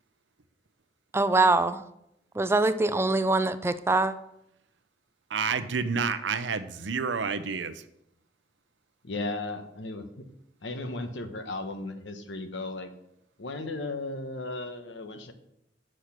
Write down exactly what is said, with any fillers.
Oh, wow. Was I like the only one that picked that? I did not. I had zero ideas. Yeah, I mean, I even went through her album history to go like, when did uh when should